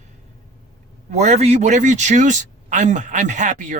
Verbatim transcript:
Wherever you, whatever you choose, I'm I'm happy you're